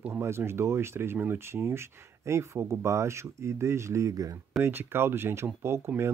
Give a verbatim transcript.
por mais uns dois, três minutinhos em fogo baixo e desliga. De caldo, gente, um pouco menos